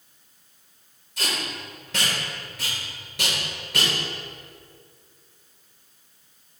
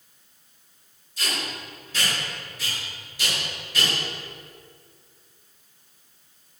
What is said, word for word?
(no speech)